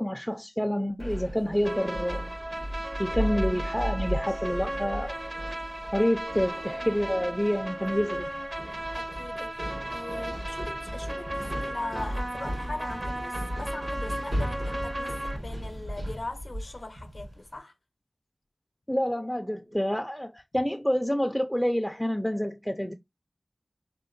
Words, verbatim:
مع الشخص فعلًا إذا كان هيقدر يكمّل ويحقق نجاحات والّا لأ، طريقة التفكير دي متميزة جدًا. أكيد، أكيد. آآ شو بت شو بتحسّي لهلأ في وقت الحالي عم تدرس بس عم تدرس ما قدرت إنّك تنسّق بين الدراسة والشغل حكيت لي صح؟ لا، لا ما قدرت يعني ب زي ما قُلت لك قليل أحيانًا بانزل كتد